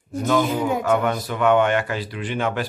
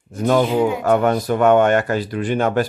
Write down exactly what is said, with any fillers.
Znowu awansowała jakaś drużyna bez